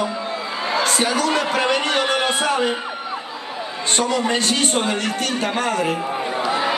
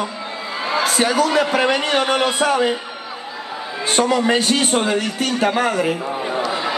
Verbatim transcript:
Si algún desprevenido no lo sabe, somos mellizos de distinta madre.